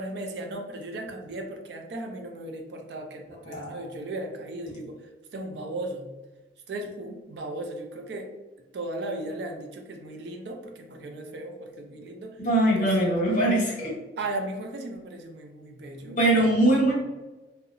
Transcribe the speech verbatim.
me decía, no, pero yo ya cambié porque antes a mí no me hubiera importado que no tuviera novio, yo le hubiera caído. Y digo, usted es un baboso, usted es un baboso. Yo creo que toda la vida le han dicho que es muy lindo, porque Jorge no es feo, porque es muy lindo. Ay, pero a mí no me parece. Ay, a mí Jorge sí me parece muy, muy bello. Pero muy, muy